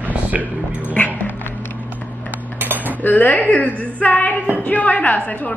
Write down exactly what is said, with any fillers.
Sit with me along. Look who's decided to join us. I told him